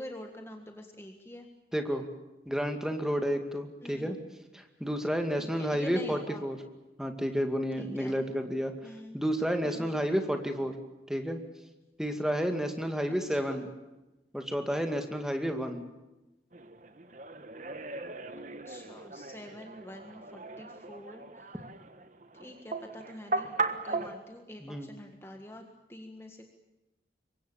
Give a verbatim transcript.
Road का नाम तो बस एक ही है। देखो ग्रैंड ट्रंक रोड है एक तो, ठीक है। दूसरा है नेशनल हाईवे फोर्टी फोर, हाँ ठीक है वो नहीं है, निगलेक्ट कर दिया। दूसरा है नेशनल हाईवे फोर्टी फोर, ठीक है। तीसरा है नेशनल हाईवे सेवन और चौथा है national highway one. Seven one forty four, ठीक है पता तो है नहीं, तुक्का मारती हूँ। एक ऑप्शन हटा दिया, तीन में से